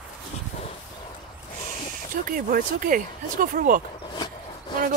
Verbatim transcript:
It's okay, bro. It's okay. Let's go for a walk.